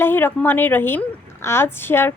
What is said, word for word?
বিসমিল্লাহির রহমানির রহিম। আজ শেয়ার